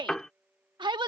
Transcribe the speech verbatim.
I